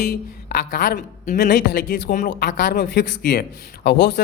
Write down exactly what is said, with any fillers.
आकार में नहीं था, लेकिन इसको हम लोग आकार में फिक्स किए और हो